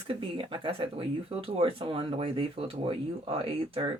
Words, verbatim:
could be, like I said, the way you feel towards someone, the way they feel toward you, or a third